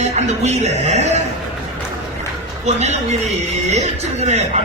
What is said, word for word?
அந்த உயிரை உன் மேல உயிரையே வச்சிருக்கிற